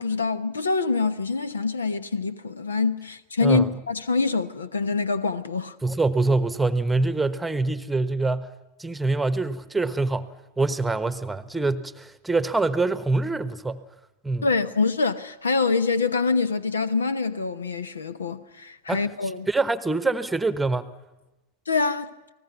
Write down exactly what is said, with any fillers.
不知道不知道为什么要学，现在想起来也挺离谱的。反正全年级嗯，要唱一首歌，跟着那个广播。不错不错不错，你们这个川渝地区的这个精神面貌就是就是很好，我喜欢我喜欢这个这个唱的歌是红日，不错。嗯。对，红柿，还有一些就刚刚你说迪迦特曼那个歌，我们也学过。还还有，学校还组织专门学这个歌吗？对啊，